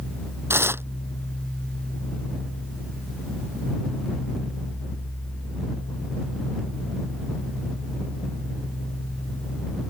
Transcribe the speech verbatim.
(no speech)